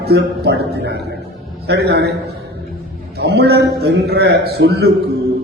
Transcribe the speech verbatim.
படுத்தினார்கள். சரிதானே? தமிழர் என்ற சொல்லுக்கு